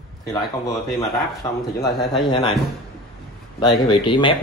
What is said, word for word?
Thì lại Converse khi mà ráp xong thì chúng ta sẽ thấy như thế này. Đây cái vị trí mép